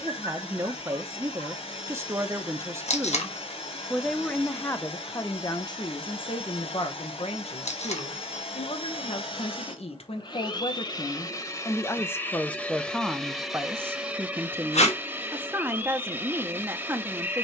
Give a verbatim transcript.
had no place, either, to store their winter's food, for they were in the habit of cutting down trees and saving the bark and branches, too, in order to have plenty to eat when cold weather came and the ice closed their pond. Spice, he continued, a sign doesn't mean that hunting and fishing